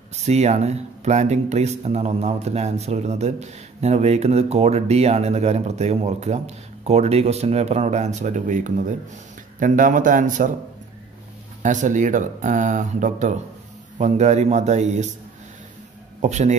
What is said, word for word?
C ആണ്, planting trees എന്നാണ് ഒന്നാമത്തെ ആൻസർ വരുന്നത്. ഞാൻ ഉപയോഗിക്കുന്നത് കോഡ് ഡി ആണ് എന്ന കാര്യം പ്രത്യേകം ഓർക്കുക. കോഡ് ഡി ക്വസ്റ്റ്യൻ പേപ്പറാണ് ഇവിടെ ആൻസറായിട്ട് ഉപയോഗിക്കുന്നത്. രണ്ടാമത്തെ answer, as A leader doctor വങ്കാരി മാതായി is option A